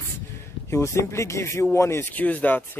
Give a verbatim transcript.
he will simply give you one excuse that